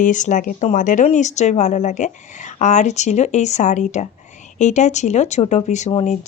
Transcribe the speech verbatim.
বেশ লাগে, তোমাদেরও নিশ্চয়ই ভালো লাগে। আর ছিল এই শাড়িটা, এইটা ছিল ছোট পিসমণির